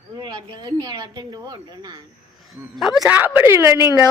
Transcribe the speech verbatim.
அப்ப சாப்பிடுவீங்க நீங்க